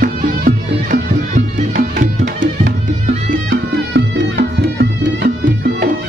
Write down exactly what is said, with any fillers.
(no speech)